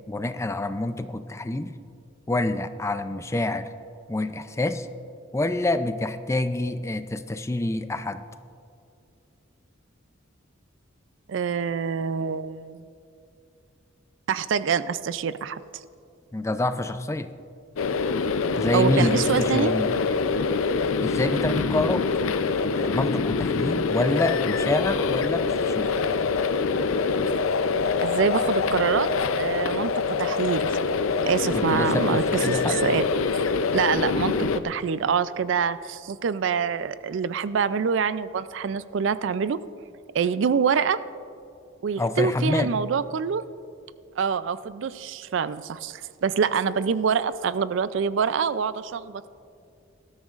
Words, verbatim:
بناء على المنطق والتحليل، ولا على المشاعر والإحساس، ولا بتحتاجي تستشيري أحد؟ أحتاج أن أستشير أحد. ده ضعف شخصية. زي أو كان السؤال تاني؟ إزاي بتاخدي قرارات؟ منطق وتحليل ولا مشاعر ولا تستشير؟ إزاي باخد القرارات؟ منطق وتحليل. آسف ما ما ركزتش في السؤال. لا لا منطق وتحليل. اقعد كده ممكن ب... اللي بحب اعمله يعني وبنصح الناس كلها تعمله، يجيبوا ورقة ويكتبوا فيها الموضوع كله. اه او في الدش فعلا صح. بس لا انا بجيب ورقة في اغلب الوقت، بجيب ورقة واقعد اشخبط